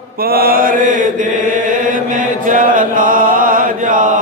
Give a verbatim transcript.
पर्दे में चला जा।